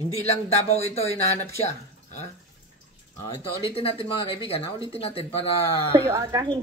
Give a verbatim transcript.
Hindi lang Davao ito, hinahanap siya. Ha? Uh, ito ulitin natin mga kaibigan. Ha? Ulitin natin para... So, yung aga,